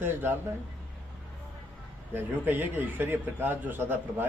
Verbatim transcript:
डालना है, या यूँ कहिए कि ईश्वरीय प्रकाश जो सदा प्रभावित